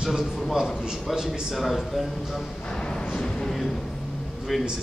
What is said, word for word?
Ще раз до формату кажу, що перші місця грають преміум кам, відповідно, друге місце